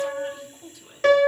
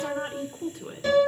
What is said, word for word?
Why not equal to it?